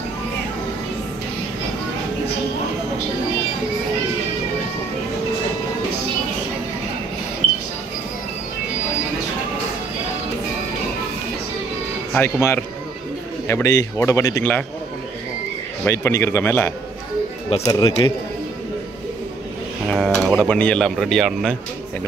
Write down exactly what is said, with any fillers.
Hi Kumar, எப்படி ஓட பண்ணிட்டீங்களா? வெயிட் பண்ணிக்கிறத மேலே பஸ்ஸர் இருக்குது, ஓட பண்ணி எல்லாம் ரெடி ஆகணுன்னு